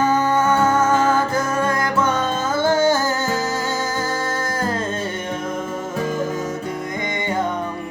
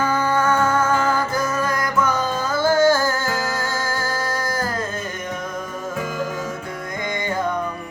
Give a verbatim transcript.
Aduh,